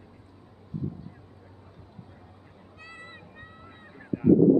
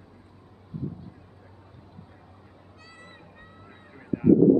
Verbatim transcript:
Doing that.